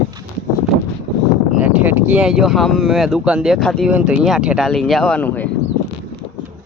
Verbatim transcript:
ને ઠેઠ ક્યાંય જો સામે દુકાન દેખાતી હોય ને તો અહીંયા ઠેઠ હાલીને જવાનું છે.